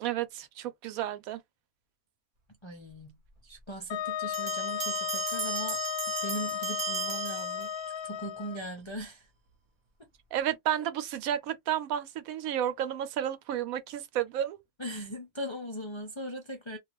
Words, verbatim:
Evet, çok güzeldi. Ay, şu bahsettikçe şimdi canım çekti tekrar ama benim gidip uyumam lazım. Çünkü çok uykum geldi. Evet, ben de bu sıcaklıktan bahsedince yorganıma sarılıp uyumak istedim. Tamam o zaman sonra tekrar